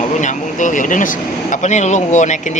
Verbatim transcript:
Bro, nyambung tuh. Ya udah Nus, apa nih lu gua naikin di